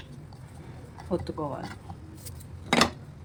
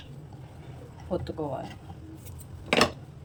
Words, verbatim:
ఒత్తుకోవాలి.